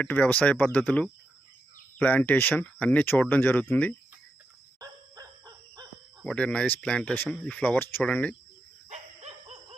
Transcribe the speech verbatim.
వ్యవసాయ పద్ధతులు, ప్లాంటేషన్ అన్నీ చూడడం జరుగుతుంది. What a nice plantation. ఈ ఫ్లవర్స్ చూడండి.